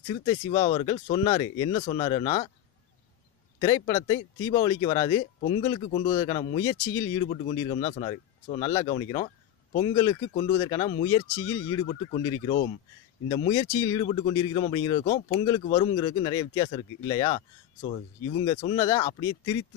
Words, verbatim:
சிறுத்தை சிவா அவர்கள் சொன்னார். என்ன சொன்னாருன்னா, திரைப்படத்தை தீபாவளிக்கு வராது பொங்கலுக்கு கொண்டு வருவதற்கான முயற்சியில் ஈடுபட்டு கொண்டிருக்கோம் தான் சொன்னார். ஸோ நல்லா கவனிக்கிறோம். பொங்கலுக்கு கொண்டு வருவதற்கான முயற்சியில் ஈடுபட்டு கொண்டிருக்கிறோம். இந்த முயற்சியில் ஈடுபட்டு கொண்டிருக்கிறோம் அப்படிங்கிறதுக்கும் பொங்கலுக்கு வருங்கிறதுக்கு நிறைய வித்தியாசம் இருக்குது இல்லையா? ஸோ இவங்க சொன்னதை அப்படியே திரித்து